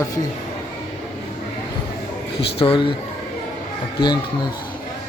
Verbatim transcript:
historii o pięknych